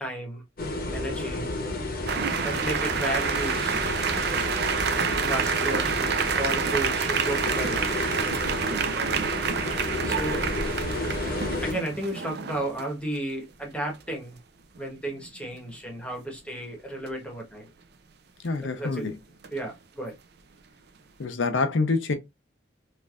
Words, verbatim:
time, energy, specific values, what your qualities should look like. So again, I think we should talk about how the adapting when things change and how to stay relevant over time. Yeah, That- That's it. definitely. Yeah, go ahead. Because the adapting to change